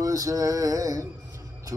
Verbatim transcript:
say